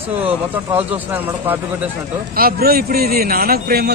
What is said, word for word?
So మొత్తం troll చూస్తున్నాయి అనమాట కాపీ కొట్టేసినట్టు. బ్రో ఇప్పుడు ఇది నానక్ ప్రేమ